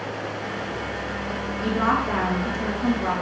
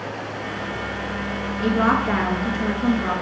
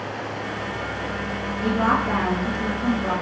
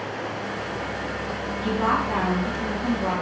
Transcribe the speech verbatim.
A drop-down features some drop